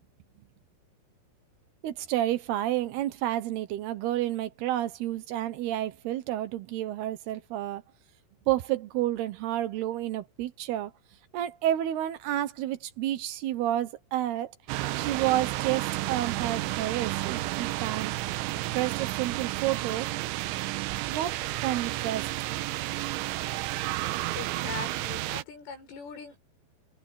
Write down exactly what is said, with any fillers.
It's terrifying and fascinating. A girl in my class used an A I filter to give herself a perfect golden hair glow in a picture, and everyone asked which beach she was at. She was just on her terrace. If we can't trust a simple photo, what can we trust? Exactly. I think concluding